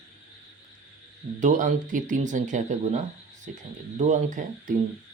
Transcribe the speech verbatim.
दो अंक की तीन संख्या का गुना सीखेंगे। दो अंक है, तीन